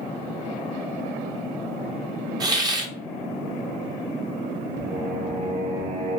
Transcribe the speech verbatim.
(no speech)